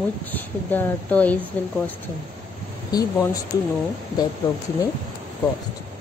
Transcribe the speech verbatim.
much the toys will cost him. He wants to know the approximate cost.